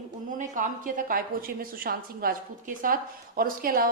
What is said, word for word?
उन्होंने काम किया था काय पो चे में सुशांत सिंह राजपूत के साथ, और उसके अलावा